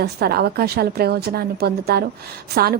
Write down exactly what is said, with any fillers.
చేస్తారు, అవకాశాల ప్రయోజనాన్ని పొందుతారు, సాను